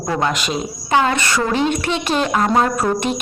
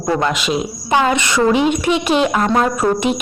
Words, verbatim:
উপবাসে। তার শরীর থেকে আমার প্রতি